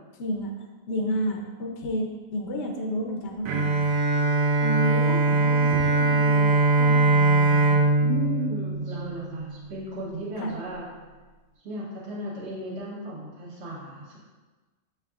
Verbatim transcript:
หญิงอ่ะหญิงอ่ะโอเคหญิงก็อยากจะรู้เหมือนกันว่าอืมเราเหรอคะเป็นคนที่แบบว่าค่ะอยากพัฒนาตัวเองในด้านของภาษาค่ะ